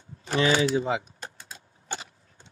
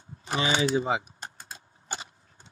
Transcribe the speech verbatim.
এই যে বাঘ।